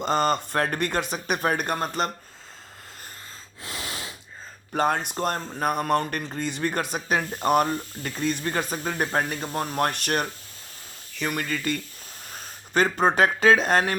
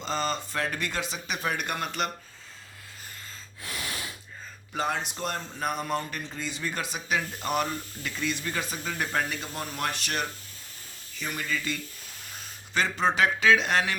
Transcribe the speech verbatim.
Fade भी कर सकते। फेड का मतलब प्लांट्स को ना अमाउंट इंक्रीज भी कर सकते हैं और डिक्रीज भी कर सकते हैं डिपेंडिंग अपॉन मॉइस्चर, ह्यूमिडिटी। फिर प्रोटेक्टेड एनिमल